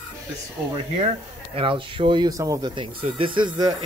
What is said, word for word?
this over here and I'll show you some of the things. So this is the